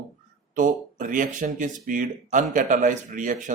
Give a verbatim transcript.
तो रिएक्शन की speed uncatalysed reaction